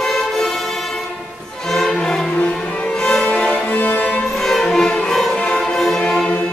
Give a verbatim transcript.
(no speech)